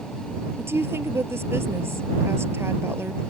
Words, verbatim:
What do you think about this business? Asked Tad Butler.